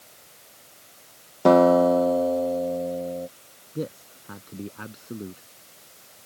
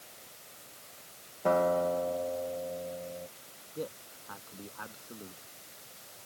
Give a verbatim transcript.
This had to be absolute.